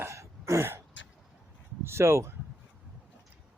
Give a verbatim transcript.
So